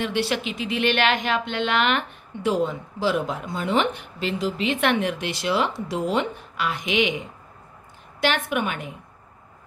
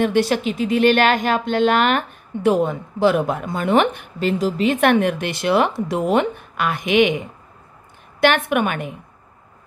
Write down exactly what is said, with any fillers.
निर्देशक किती दिलेले आहे आपल्याला दोन बरोबर म्हणून बिंदू बी चा निर्देशक दोन आहे। त्याचप्रमाणे